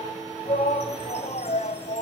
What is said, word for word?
(no speech)